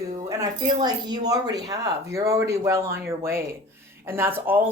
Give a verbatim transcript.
And I feel like you already have. You're already well on your way. And that's all